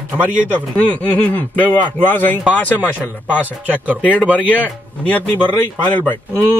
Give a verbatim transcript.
हमारी यही तफरी। हम्म वाह वाह सही, पास है माशाल्लाह, पास है। चेक करो, पेट भर गया, नियत नहीं भर रही। Final bite.